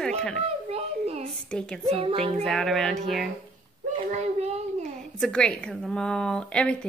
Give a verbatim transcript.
Gotta kind of staking some things out around here. It's a great because I'm all everything.